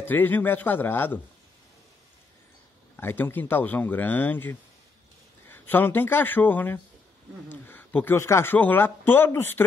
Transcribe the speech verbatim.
três mil metros quadrados. Aí tem um quintalzão grande. Só não tem cachorro, né? Uhum. Porque os cachorros lá, todos três